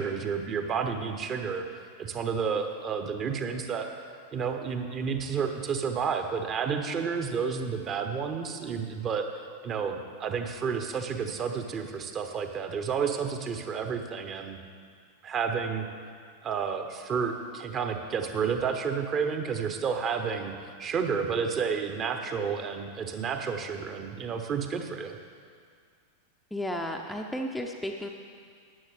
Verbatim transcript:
Your, your body needs sugar. It's one of the uh, the nutrients that, you know, you, you need to, sur to survive. But added sugars, those are the bad ones. You, but, you know, I think fruit is such a good substitute for stuff like that. There's always substitutes for everything, and having uh, fruit can kind of gets rid of that sugar craving, because you're still having sugar, but it's a natural and it's a natural sugar, and, you know, fruit's good for you. Yeah, I think you're speaking